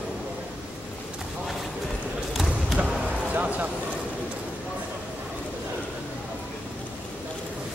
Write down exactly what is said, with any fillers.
Ciao, ciao.